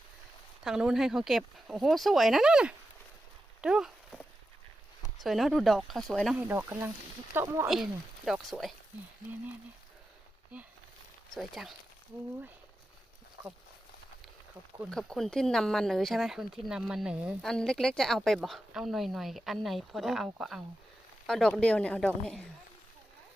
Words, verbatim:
ทางนู้นให้เขาเก็บโอ้โหสวยนะนั่นน่ะดูสวยเนาะดูดอกเขาสวยเนาะดอกกำลังโตเหมาะเลยนะดอกสวยเนี่ยเนี่ยเนี่ยเนี่ยสวยจังโอ้ยขอบขอบคุณขอบคุณที่นำมาเหนือใช่ไหมขอบคุณที่นำมาเหนืออันเล็กๆจะเอาไปบ่เอาหน่อยๆอันไหนพอจะเอาก็เอาเอาดอกเดียวเนี่ยเอาดอกเนี่ย